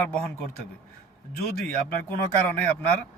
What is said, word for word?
বহন করতে হবে। যদি আপনার কোনো কারণে আপনার